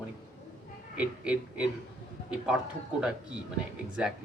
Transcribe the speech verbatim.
মানে এর এর এর এই পার্থক্যটা কি মানে এক্স্যাক্টলি